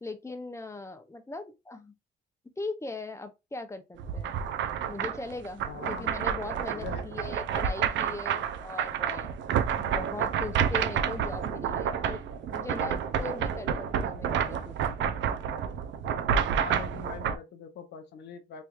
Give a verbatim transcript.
लेकिन अ, मतलब अ, ठीक है, अब क्या कर सकते हैं? मुझे चलेगा क्योंकि मैंने बहुत मेहनत की है, पढ़ाई की है और बहुत खुद से मेरे को जॉब मिली है, तो मुझे मैं अफ़ोर्ड भी कर सकती हूँ मेरे मदर-पिता को। नहीं, मैं मैं तो देखो पर्सनली ट्रैवल